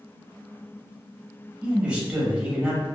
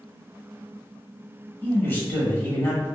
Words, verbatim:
He understood that he could not